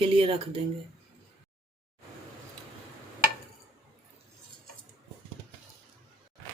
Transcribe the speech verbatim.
के लिए रख देंगे।